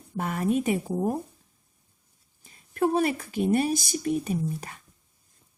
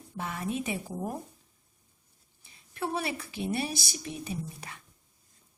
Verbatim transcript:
만이 되고 표본의 크기는 십이 됩니다.